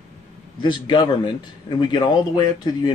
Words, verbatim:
this government, and we get all the way up to the